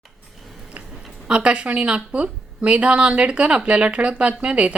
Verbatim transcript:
आकाशवाणी नागपूर. मेधा नांदेडकर आपल्याला ठळक बातम्या देत